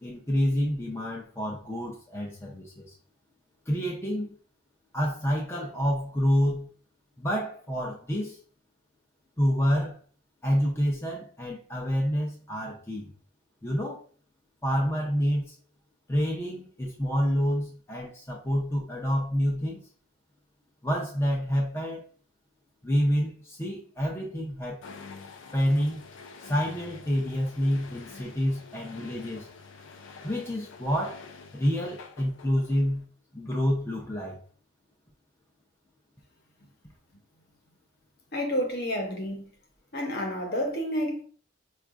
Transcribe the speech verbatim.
increasing demand for goods and services, creating a cycle of growth. But for this to work, education and awareness are key. You know, farmer needs training, small loans, and support to adopt new things. Once that happens, we will see everything happening simultaneously in cities and villages, which is what real inclusive growth look like. I totally agree. And another thing I